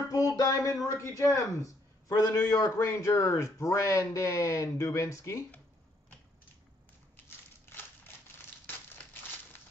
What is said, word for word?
Triple Diamond Rookie Gems for the New York Rangers, Brandon Dubinsky.